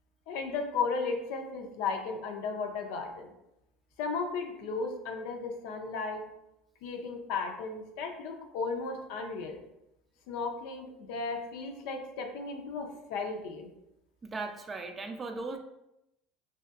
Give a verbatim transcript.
And the coral itself is like an underwater garden. Some of it glows under the sunlight, creating patterns that look almost unreal. Snorkeling there feels like stepping into a fairy tale. That's right. And for those